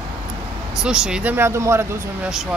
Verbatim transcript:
Slušaj, idem ja do mora da uzmem još vode.